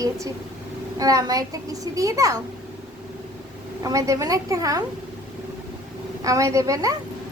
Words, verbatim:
দিয়েছি। আর আমার একটা কিসি দিয়ে দাও, আমায় দেবে না একটা হাম, আমায় দেবে না?